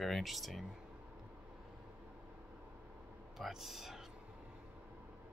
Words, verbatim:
very interesting. But